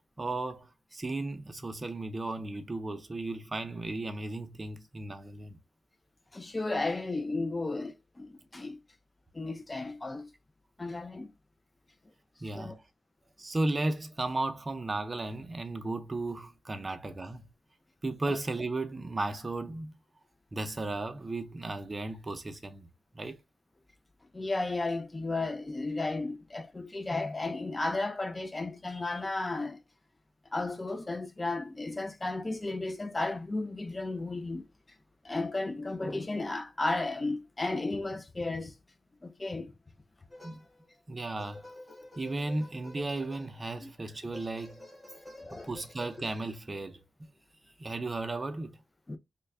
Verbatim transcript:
or seen social media on YouTube also, you'll find very amazing things in Nagaland. Sure, I will go next time also. Nagaland. Yeah. So, So let's come out from Nagaland and go to Karnataka. People celebrate Mysore Dasara with a grand procession, right? yeah, yeah, it- you are right, absolutely right. And in Andhra Pradesh and Telangana, also Sanskranti, Sanskranti celebrations are huge with Rangoli and con- competition are um, and animals fairs. Okay. Yeah. Even India even has festival like Puskar Camel Fair. Had you heard about it?